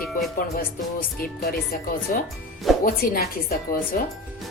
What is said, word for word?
કોઈ પણ વસ્તુ સ્કીપ કરી શકો છો, ઓછી નાખી શકો છો.